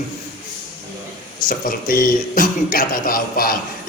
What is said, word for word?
seperti tongkat atau apa